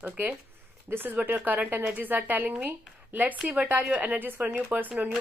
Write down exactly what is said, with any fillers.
Okay, this is what your current energies are telling me. Let's see what are your energies for new person or new